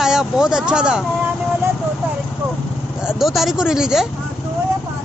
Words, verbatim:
आया बहुत अच्छा था। आने वाला दो तारीख को दो तारीख को रिलीज है।